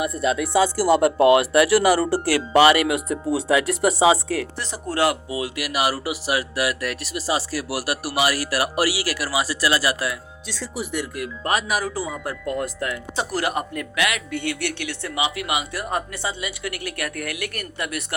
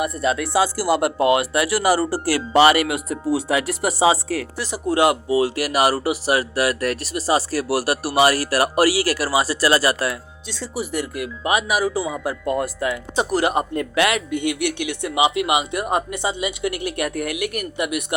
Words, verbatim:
से जाते ही सास्के वहाँ पर पहुंचता है जो नारुतो के बारे में उससे पूछता है, जिस पर सास्के तो साकुरा बोलती है नारुतो सर दर्द है, जिसपे सास्के बोलता है तुम्हारी ही तरह, और ये कहकर वहाँ से चला जाता है। जिसके कुछ देर के बाद नारुतो वहाँ पर पहुँचता है। साकुरा अपने बैड बिहेवियर के लिए उससे माफी मांगती है और अपने साथ लंच करने के लिए कहती है, लेकिन तब इसका